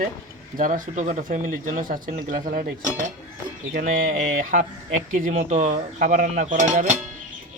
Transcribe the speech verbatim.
যারা ছোটোখাটো ফ্যামিলির জন্য চাচ্ছেন গ্লাস লাইট এক্সিটা, এখানে হাফ এক কেজি মতো খাবার রান্না করা যাবে।